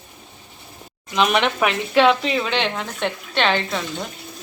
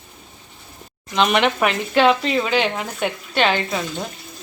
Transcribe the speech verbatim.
നമ്മുടെ പനിക്കാപ്പി ഇവിടെ ഏതാണ്ട് സെറ്റായിട്ടുണ്ട്.